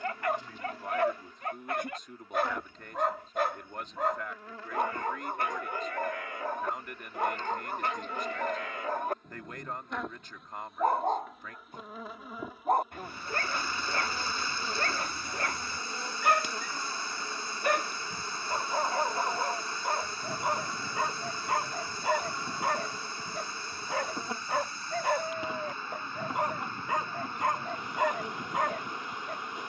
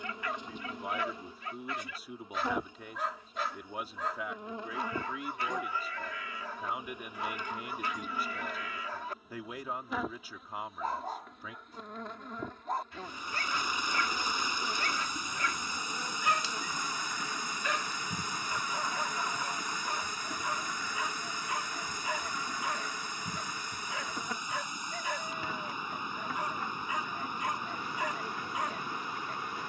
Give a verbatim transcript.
must be provided with food and suitable habitations. It was, in fact, a great free boarding school, founded and maintained at the expense of the poor. They wait on their richer comrades. Frank